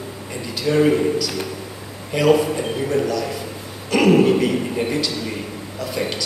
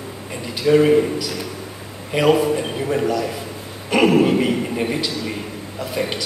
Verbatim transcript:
and deteriorating health and human life will be inevitably affected.